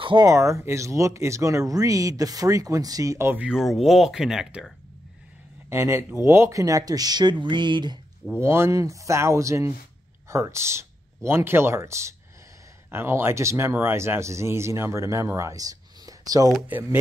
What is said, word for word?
car is look is going to read the frequency of your wall connector. And it wall connector should read one thousand hertz, one kilohertz. I just memorized that. It was an easy number to memorize. So it may